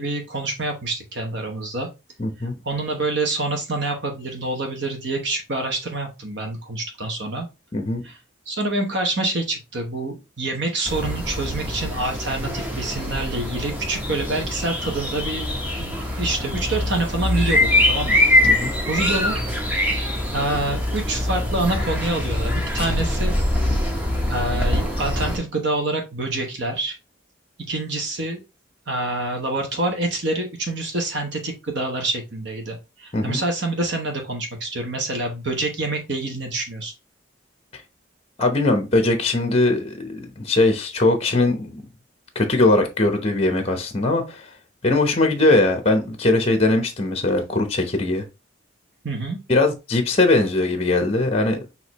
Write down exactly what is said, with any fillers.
bir konuşma yapmıştık kendi aramızda. Hı hı. Onunla böyle sonrasında ne yapabilir, ne olabilir diye küçük bir araştırma yaptım ben konuştuktan sonra. Hı hı. Sonra benim karşıma şey çıktı. Bu yemek sorununu çözmek için alternatif besinlerle ilgili küçük böyle belgesel tadında bir işte üç dört tane falan video buldum, tamam mı? Hı hı. Bu videoda üç farklı ana konuyu alıyorlar. Bir tanesi e, alternatif gıda olarak böcekler. İkincisi e, laboratuvar etleri. Üçüncüsü de sentetik gıdalar şeklindeydi. Hı hı. Müsaitsen bir de seninle de konuşmak istiyorum. Mesela böcek yemekle ilgili ne düşünüyorsun? Abi bilmiyorum. Böcek şimdi şey çoğu kişinin kötü olarak gördüğü bir yemek aslında ama benim hoşuma gidiyor ya. Ben bir kere şey denemiştim mesela kuru çekirge. Hı hı. Biraz cipse benziyor gibi geldi. Yani